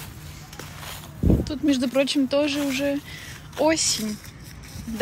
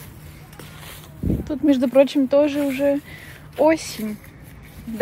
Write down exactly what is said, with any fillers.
Тут, между прочим, тоже уже осень.